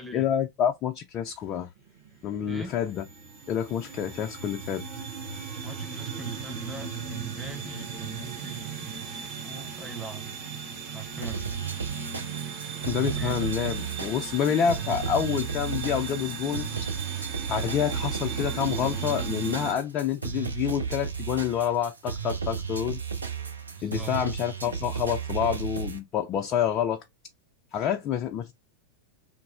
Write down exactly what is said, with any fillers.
ايه ليه؟ رايك بقى في ماتش كلاسيكو بقى من اللي ايه؟ فات ده؟ ايه رايك في ماتش كلا- كلاسيكو اللي فات؟ ماتش الكلاسيكو اللي فات ده امبابي كان ممكن يشوفوه في اي لحظة حرفيا. مبابي فعلا يعني لعب. بص، مبابي لعب في اول كام دقيقه وجاب الجون. بعديها حصل كده كام غلطه منها ادى ان انت تجيب- تجيبوا الثلاث اجوان اللي ورا بعض، تك تك تك دول. الدفاع اه مش عارف خبط خبط في بعضه، ب- بصايا غلط، حاجات ما ما-